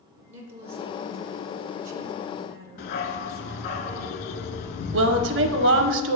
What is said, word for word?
Nicholas Cage and Jake LaMotta are in this one. Well, to make a long story